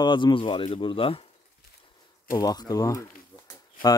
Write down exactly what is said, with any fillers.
Ağacımız var idi burada. O vaxtlar.